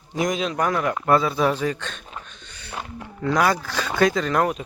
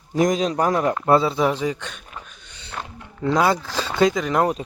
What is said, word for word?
नियोजन पाहणारा बाजारचा आज एक नाग काहीतरी नाव होतं